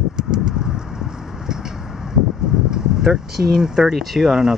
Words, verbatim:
thirteen thirty-two, I don't know.